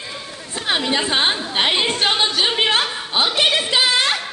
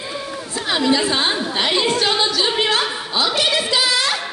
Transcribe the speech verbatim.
さあ皆さん、大熱唱の準備は OK ですか？